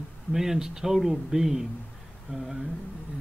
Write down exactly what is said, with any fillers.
man's total being uh,